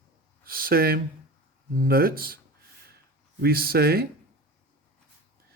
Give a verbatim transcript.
same notes, we say